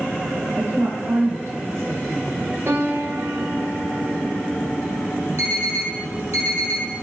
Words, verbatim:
can't find it.